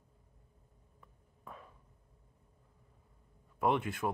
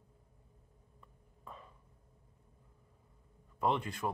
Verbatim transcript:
Apologies for